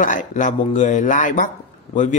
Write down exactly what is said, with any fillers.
lại là một người lai Bắc với việc